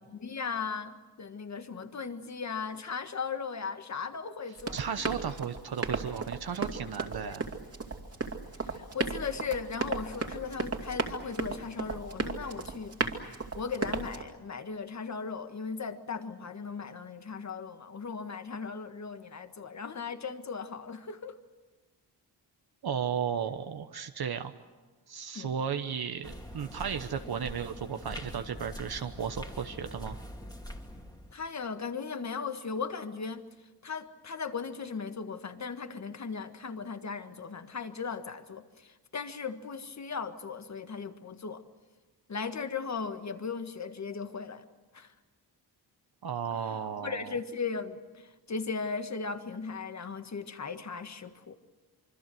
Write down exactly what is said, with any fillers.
B 啊的那个什么炖鸡啊、叉烧肉呀，啥都会做。叉烧他会他都会做，我感觉叉烧挺难的。我记得是，然后我说他说他他他会做叉烧肉，我说那我去，我给咱买买这个叉烧肉，因为在大统华就能买到那个叉烧肉嘛。我说我买叉烧肉你来做，然后他还真做好了。哦，是这样，所以嗯，他也是在国内没有做过饭，也是到这边就是生活所迫学的吗？他也感觉也没有学，我感觉他他在国内确实没做过饭，但是他肯定看见看过他家人做饭，他也知道咋做，但是不需要做，所以他就不做。来这儿之后也不用学，直接就会了，或者是哦，去这些社交平台，然后去查一查食谱。